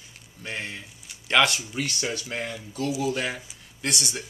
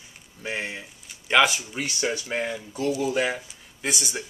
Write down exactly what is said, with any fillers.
Man, y'all should research, man. Google that. This is the